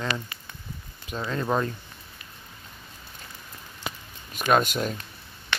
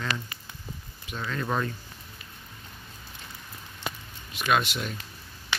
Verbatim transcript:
man. So anybody, just gotta say,